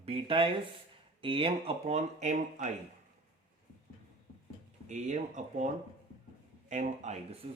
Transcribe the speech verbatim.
Beta is Am upon Mi. Am upon Mi. This is